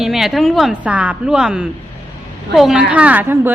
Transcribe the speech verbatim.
แม่ทั้งร่วมสาบร่วมโครงหลังคาทั้งเบิด